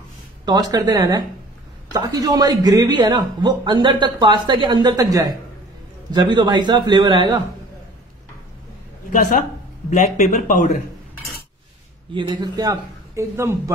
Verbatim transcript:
Toss करते रहना है ताकि जो हमारी ग्रेवी है ना वो अंदर तक, पास्ता के अंदर तक जाए, जब तो भाई साहब फ्लेवर आएगा। हल्का सा ब्लैक पेपर पाउडर, ये देख सकते हैं आप, एकदम